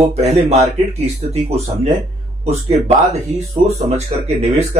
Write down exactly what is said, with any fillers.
वो पहले मार्केट की स्थिति को समझें, उसके बाद ही सोच समझ करके निवेश करें।